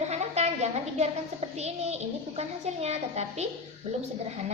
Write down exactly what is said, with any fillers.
Sederhanakan, jangan dibiarkan seperti ini. Ini bukan hasilnya, tetapi belum sederhana.